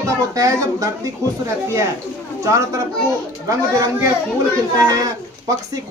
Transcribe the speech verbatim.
तब होता है जब धरती खुश रहती है, चारों तरफ को रंग बिरंगे फूल खिलते हैं, पक्षी